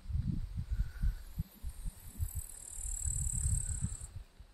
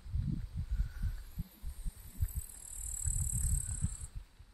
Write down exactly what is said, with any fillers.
(no speech)